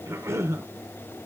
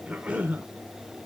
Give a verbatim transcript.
(no speech)